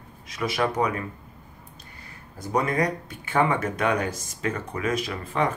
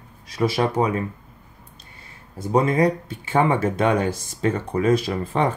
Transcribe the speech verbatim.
שלושה פועלים. אז בואו נראה פי כמה גדל ההספק הכולל של המפעל